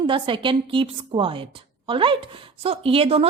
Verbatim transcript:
the second keeps quiet. All right. So ये दोनों